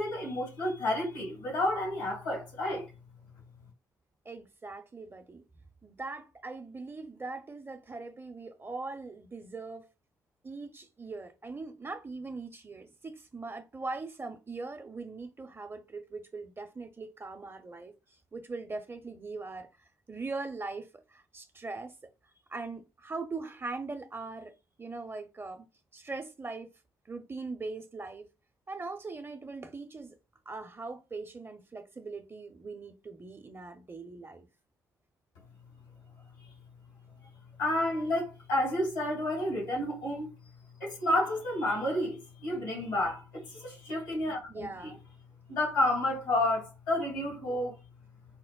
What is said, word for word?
like a emotional therapy without any efforts, right? Exactly, buddy. That I believe that is the therapy we all deserve each year. I mean, not even each year. Six mo- twice a year, we need to have a trip which will definitely calm our life, which will definitely give our real life stress and how to handle our you know like uh, stress life, routine based life, and also you know it will teach us uh, how patient and flexibility we need to be in our daily life. And like as you said, when you return home, it's not just the memories you bring back, it's just a shift in your Yeah. energy. The calmer thoughts, the renewed hope,